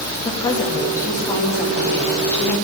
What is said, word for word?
but presently she saw something.